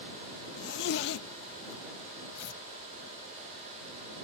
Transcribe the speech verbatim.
(no speech)